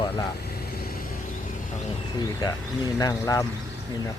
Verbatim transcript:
ก็ละบางทีก็มีนางรำนี่นะ